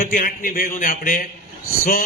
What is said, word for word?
આઠ ની બહેનોને આપણે સ્વ